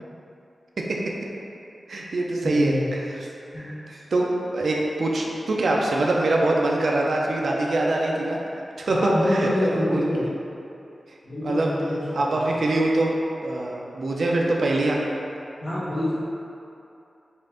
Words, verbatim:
ये तो सही है। तो एक पूछूं क्या आपसे, मतलब मेरा बहुत मन कर रहा था, एक्चुअली दादी की याद आ रही थी ना, हाँ बिल्कुल तो जरूर बोलिए। मतलब आप अभी फ्री हो तो अ, बूझे फिर तो पहेलियाँ। हाँ बिल्कुल।